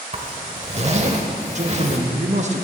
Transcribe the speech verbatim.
Gentlemen, you must